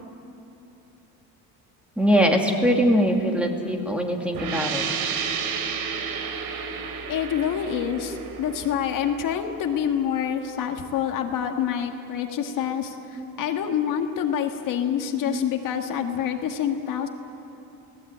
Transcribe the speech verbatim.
Yeah, it's pretty manipulative when you think about it. It really is. That's why I'm trying to be more thoughtful about my purchases. I don't want to buy things just because advertising tells